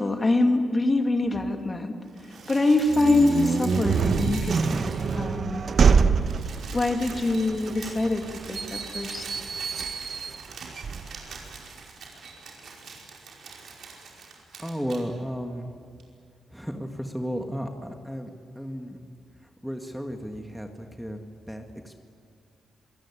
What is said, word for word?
I am really, really bad at math, but I find software really interesting. Um, why did you decide to take that first? Oh, well, um, first of all, uh, I, I'm, I'm really sorry that you had like a bad experience